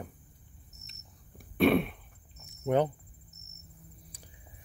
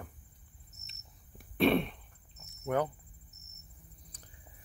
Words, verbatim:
Well,